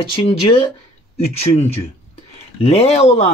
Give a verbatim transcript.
kaçıncı? Üçüncü. L olan